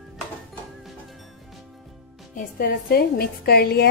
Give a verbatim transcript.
इस तरह से मिक्स कर लिया है।